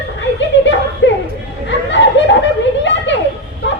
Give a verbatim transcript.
IG দিতে হচ্ছে আপনারা যেভাবে মিডিয়াকে